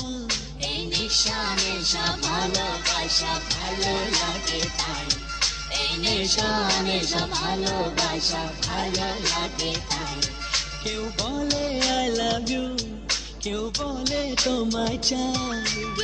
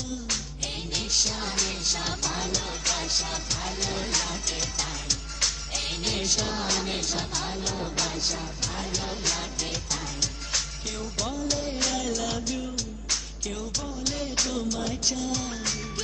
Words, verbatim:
এই নেশা নেশা ভালোবাসা ভালো লাগে তাই এই নেশা নেশা ভালোবাসা ভালো লাগে তাই কেউ বলে I love you কেউ বলে তোমায় চাই